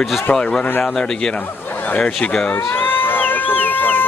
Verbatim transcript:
We're just probably running down there to get him. There she goes.